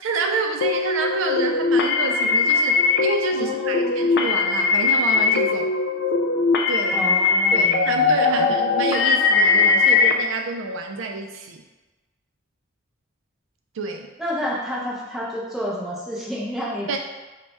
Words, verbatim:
她男朋友不介意，她男朋友人还蛮热情的，就是因为就只是白天去玩啦，白天玩完就走。对，对，男朋友还蛮蛮有意思的一个人，所以就大家都能玩在一起。对，那他他他他就做了什么事情让你？